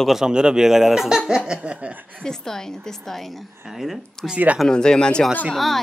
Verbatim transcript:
joker सम्झेर बिहे गरेर त्यस्तो हैन त्यस्तो हैन हैन खुसी राख्नुहुन्छ यो मान्छे हँसिलो